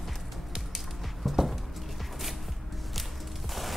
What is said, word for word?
(no speech)